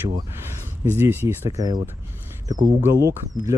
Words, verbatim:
Здесь есть такая вот, такой уголок для